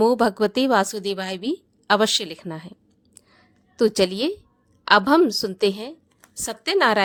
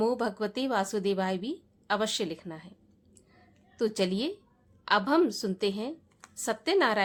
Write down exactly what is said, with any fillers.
नमो भगवते वासुदेवाय भी अवश्य लिखना है। तो चलिए अब हम सुनते हैं सत्यनारायण